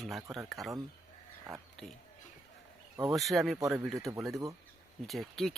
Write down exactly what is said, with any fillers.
না করার কারণ আটটি অবশ্যই আমি পরে ভিডিওতে বলে দেব যে কি